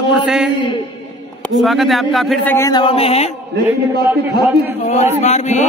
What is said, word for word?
से स्वागत है आपका। फिर से गेंद हवा में है और इस बार भी